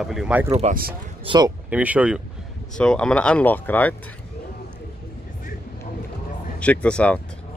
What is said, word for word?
W microbus. So let me show you. So I'm gonna unlock, right? Check this out.